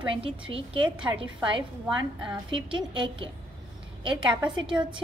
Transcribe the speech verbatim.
twenty three কে thirty five one fifteen এ কে এর capacity হচ্ছে